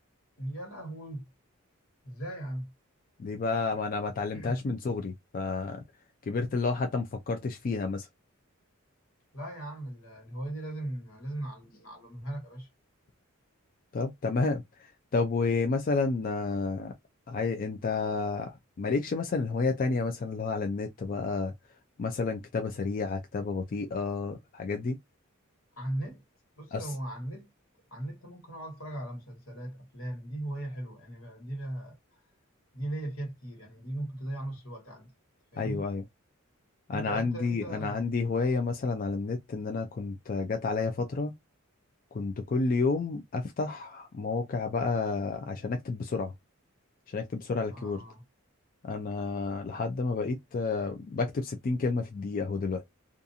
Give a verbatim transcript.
يا لهوي، ازاي يا عم؟ دي بقى ما انا ما اتعلمتهاش من صغري، فكبرت اللي هو حتى ما فكرتش فيها مثلا. لا يا عم، ال- الهواية دي لازم لازم نعل- نعلمها لك يا باشا. طب تمام. طب ومثلا آه، عاي... انت مالكش مثلا هواية تانية مثلا اللي هو على النت بقى، مثلا كتابة سريعة، كتابة بطيئة، الحاجات دي؟ على النت. بص، أس... هو على النت، على النت ممكن اقعد اتفرج على مسلسلات افلام، دي هواية حلوة يعني بقى، دي بقى دي ليا فيها كتير يعني، دي ممكن تضيع نص الوقت عندي. فاهمني؟ ايوه ايوه. انا انت انت انت عندي انا عندي هواية مثلا على النت، ان انا كنت جات عليا فترة كنت كل يوم افتح مواقع بقى عشان اكتب بسرعة، عشان اكتب بسرعة على الكيبورد. اه انا لحد ما بقيت آه، بكتب ستين كلمة في الدقيقة اهو دلوقتي.